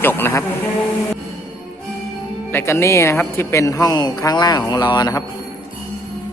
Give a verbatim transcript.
จกนะครับและก็นี่นะครับที่เป็นห้องข้างล่างของเรานะครับ